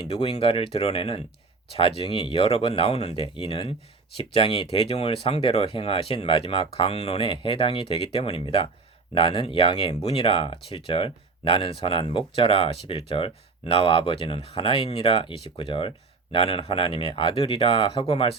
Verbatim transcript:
누구인가를 드러내는 자증이 여러 번 나오는데 이는 십장이 대중을 상대로 행하신 마지막 강론에 해당이 되기 때문입니다. 나는 양의 문이라 칠 절, 나는 선한 목자라 십일 절, 나와 아버지는 하나이니라 이십구 절, 나는 하나님의 아들이라 하고 말씀